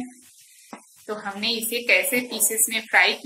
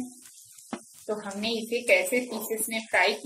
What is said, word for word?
तो हमने इसे कैसे पीसेस में फ्राई